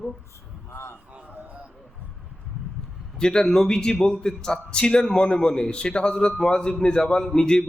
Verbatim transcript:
যেটা নবীজি বলতে চাচ্ছিলেন মনে মনে, সেটা হযরত মুআয ইবনে জাবাল নিজেই